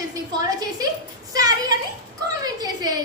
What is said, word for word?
Follow చేసి sorry అని comment చేసేయండి.